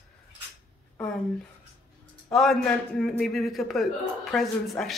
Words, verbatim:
Um, oh, and then maybe we could put presents actually.